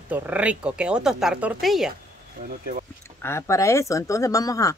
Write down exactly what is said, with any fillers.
rico, que otro tostar tortilla. Bueno, que va. Ah, para eso, entonces vamos a